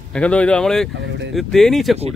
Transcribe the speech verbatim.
അങ്ങനെ ഇത് നമ്മള് തേനീച്ചക്കൂട്